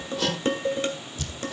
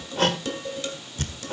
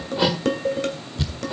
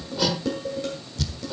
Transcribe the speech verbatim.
(no speech)